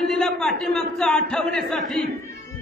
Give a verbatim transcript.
पाठीमागचं आठवण्यासाठी